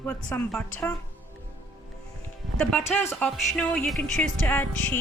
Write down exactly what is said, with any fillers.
with some butter. The butter is optional. You can choose to add cheese.